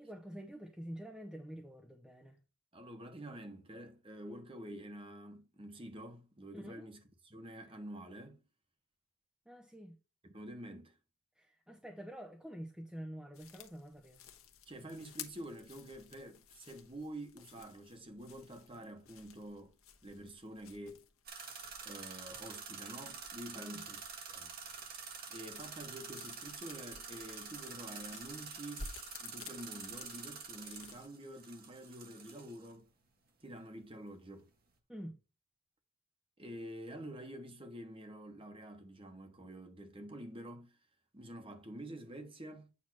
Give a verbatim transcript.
Qualcosa in più perché sinceramente non mi ricordo bene. Allora, praticamente eh, Workaway è una- un sito dove tu fai Mhm. un'iscrizione annuale. Ah sì. È venuto in mente. Aspetta, però è come l'iscrizione annuale? Questa cosa non la sapevo. Cioè, fai un'iscrizione perché comunque per- se vuoi usarlo, cioè se vuoi contattare appunto le persone che eh, ospitano, devi fare Mm. un'iscrizione. E fatta questa iscrizione eh, tu puoi trovare annunci in tutto il mondo di persone che in cambio di un paio di ore di lavoro ti danno vitto e alloggio. Mm. E allora io, visto che mi ero laureato, diciamo, ecco, avevo del tempo libero, mi sono fatto un mese in Svezia